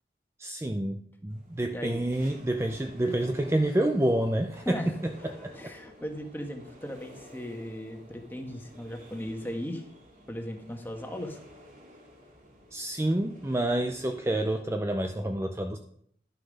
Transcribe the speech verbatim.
Sim, E aí, depende, depende, depende do que que é nível bom, né? mas e, por exemplo, futuramente você pretende ensinar o japonês aí, por exemplo, nas suas aulas? Sim, mas eu quero trabalhar mais no ramo da tradução.